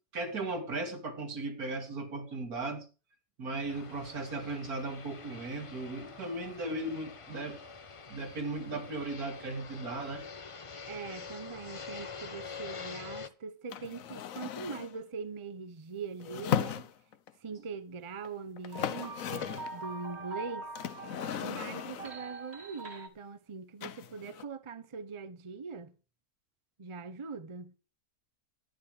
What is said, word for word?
quer ter uma pressa para conseguir pegar essas oportunidades, mas o processo de aprendizado é um pouco lento, e também depende muito, deve, depende muito da prioridade que a gente dá, né? É, também, tem que você gasta, você tem que, quanto mais você emergir ali, se integrar ao ambiente do inglês, mais você vai evoluir. Então, assim, o que você puder colocar no seu dia a dia, já ajuda.